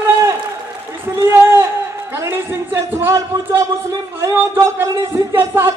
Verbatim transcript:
इसलिए करणी सिंह से सवाल पूछो, मुस्लिम भाइयों, जो करणी सिंह के साथ